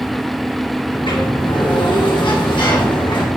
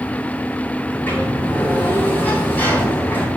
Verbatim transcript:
(no speech)